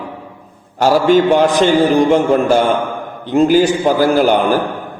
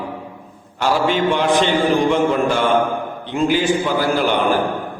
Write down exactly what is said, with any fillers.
അറബി ഭാഷയിൽ നിന്ന് രൂപം കൊണ്ട ഇംഗ്ലീഷ് പദങ്ങളാണ്